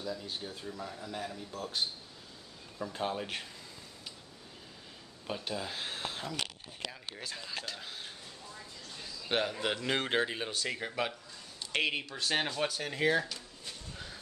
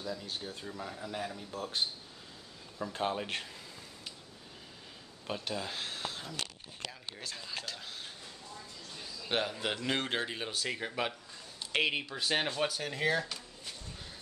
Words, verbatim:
That needs to go through my anatomy books from college. But uh, I'm heck out of here. It's hot. Uh, the, the new dirty little secret. But eighty percent of what's in here